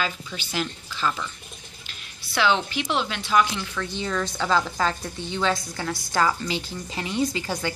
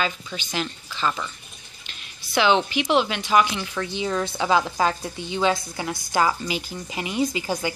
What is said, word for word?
percent copper. So people have been talking for years about the fact that the U S is going to stop making pennies because they